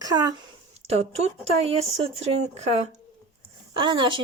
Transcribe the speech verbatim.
to tutaj jest cytrynka, ale na razie